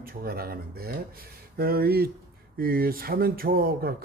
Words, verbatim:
초가라고 하는데 어, 이, 이 사면초가